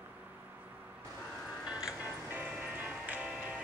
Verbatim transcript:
(no speech)